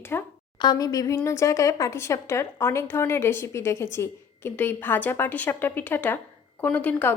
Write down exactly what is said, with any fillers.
পিঠা। আমি বিভিন্ন জায়গায় পাটিসাপটার অনেক ধরনের রেসিপি দেখেছি, কিন্তু এই ভাজা পাটিসাপটা পিঠাটা কোনোদিন কাউকে